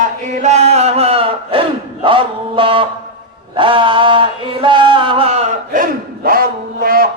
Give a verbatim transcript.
ইলাহা ইল্লাল্লাহ লা ইলাহা ইল্লাল্লাহ